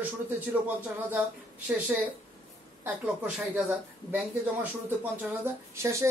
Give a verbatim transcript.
শুরুতে ছিল পঞ্চাশ হাজার, শেষে এক লক্ষ ষাট হাজার। ব্যাংকে জমা শুরুতে পঞ্চাশ হাজার, শেষে